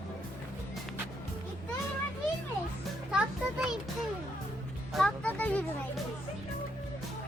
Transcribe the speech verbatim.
İpte yürüme değilmiş. Tahtada ipte yürüme. Tahtada yürümeymiş.